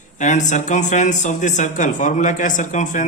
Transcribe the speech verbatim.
And circumference of the circle, formula क्या है circumference